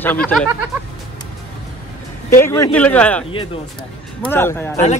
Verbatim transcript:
शामी चले। एक मिनट नहीं लगाया। ये दोस्त है, मजा आता है यार।